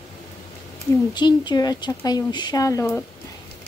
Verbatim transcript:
yung ginger at saka yung shallot.